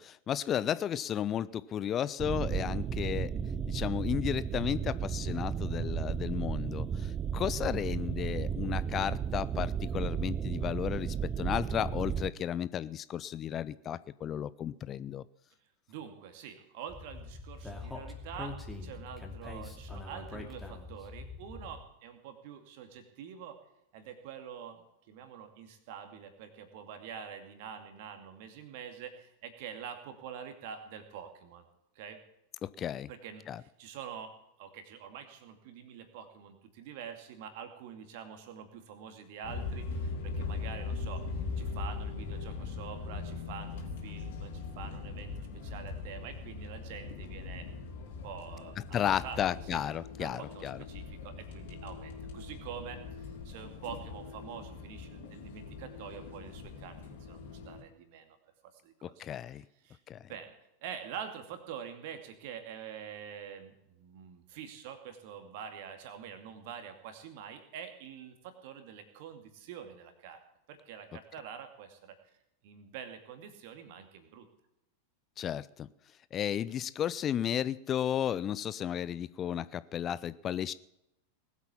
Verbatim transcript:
Ma scusa, dato che sono molto curioso e anche, diciamo, indirettamente appassionato del del mondo, cosa rende una carta particolarmente di valore rispetto a un'altra, oltre chiaramente al discorso di rarità che quello lo comprendo? Dunque sì, oltre al discorso Their di hot rarità c'è protein un can altro ci pace on sono our altri due breakdowns. fattori. Uno è un po' più soggettivo ed è quello, chiamiamolo instabile, perché può variare di anno in anno, mese in mese, e che è la popolarità del Pokémon, okay? Okay, Perché n chiaro. ci sono okay, ci ormai ci sono più di mille Pokémon tutti diversi, ma alcuni diciamo sono più famosi di altri, perché magari, non so, ci fanno il videogioco sopra, ci fanno il film, ci fanno un evento speciale a tema e quindi la gente viene un po' attratta Attratta, sì, chiaro, dal chiaro, Pokémon chiaro. specifico e quindi aumenta. Così come se un Pokémon famoso finisce nel dimenticatoio, poi le sue carte iniziano a costare di meno per forza di cose. Okay, okay. Bene, e l'altro fattore invece che è, mhmm, fisso, questo varia cioè o meglio non varia quasi mai, è il fattore delle condizioni della carta, perché la carta Oka rara può essere in belle condizioni, ma anche in brutte. Certo. E il discorso in merito non so se magari dico una cappellata, il palesc